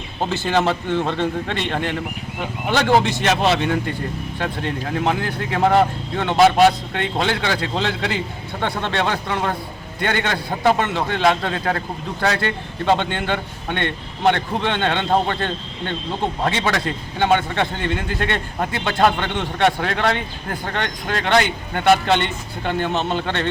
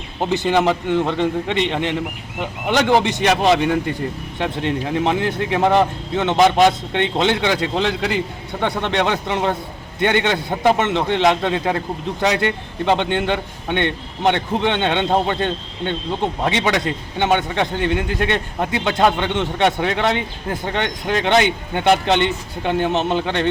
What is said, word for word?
ઓબીસીના મત વર્ગ કરી અને અલગ ઓબીસી આપવા વિનંતી છે સાહેબશ્રીની. અને માનનીય શ્રી કે અમારા યુવાનો બાર પાસ કરી કોલેજ કરે છે, કોલેજ કરી છતાં છતાં બે વર્ષ ત્રણ વર્ષ તૈયારી કરે છે, છતાં પણ નોકરી લાગતા નથી ત્યારે ખૂબ દુઃખ થાય છે એ બાબતની અંદર. અને અમારે ખૂબ એને હેરાન થવું પડે છે અને લોકો ભાગી પડે છે. એના માટે સરકારશ્રીની વિનંતી છે કે અતિ પછાત વર્ગનું સરકાર સર્વે કરાવી અને સરકાર સર્વે કરાવી અને તાત્કાલિક સરકારને અમલ કરે.